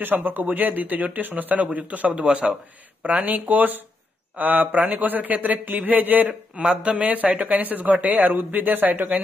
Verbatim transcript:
সম্পর্ক বুঝে দ্বিতীয় জোটটি শূন্যস্থানে উপযুক্ত শব্দ বসাও। প্রাণী কোষ প্রাণী কোষের ক্ষেত্রে ক্লিভেজের মাধ্যমে সাইটোকাইনেসিস ঘটে আর উদ্ভিদের সাইটোকাইনেসিস